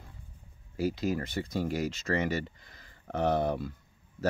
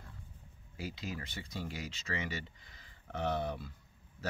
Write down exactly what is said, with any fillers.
eighteen or sixteen gauge stranded. Um,